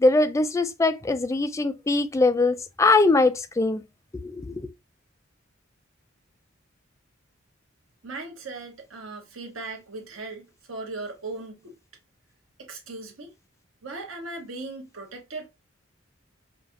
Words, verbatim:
The disrespect is reaching peak levels. I might scream. Mindset uh, feedback withheld for your own good. Excuse me? Why am I being protected?